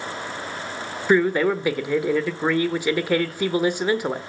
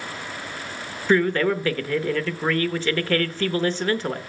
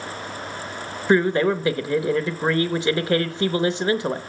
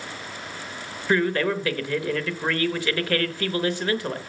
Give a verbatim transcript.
True, they were bigoted in a degree which indicated feebleness of intellect.